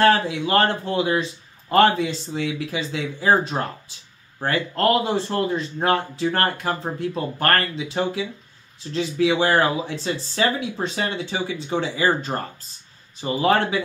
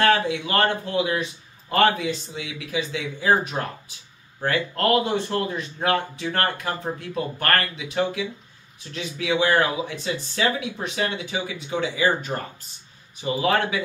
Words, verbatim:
have a lot of holders, obviously, because they've airdropped, right? All those holders not do not come from people buying the token. So just be aware, it said seventy percent of the tokens go to airdrops. So a lot have been